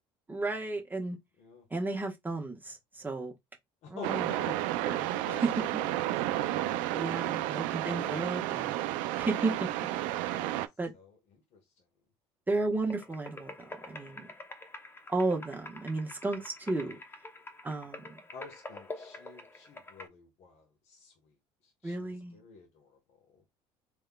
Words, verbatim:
Right, and and they have thumbs, so Oh. Yeah, open things up. But So interesting. they're a wonderful animal, though, I mean, all of them, I mean, the skunks too, um Our skunk, she she really was sweet. She was Really? very adorable.